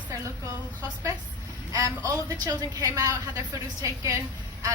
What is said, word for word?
their local hospice. Um, all of the children came out, had their photos taken.